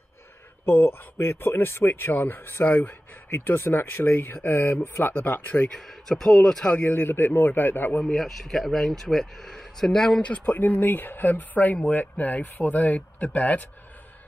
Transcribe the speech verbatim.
but we're putting a switch on so it doesn't actually um, flat the battery. So Paul will tell you a little bit more about that when we actually get around to it. So now I'm just putting in the um, framework now for the, the bed.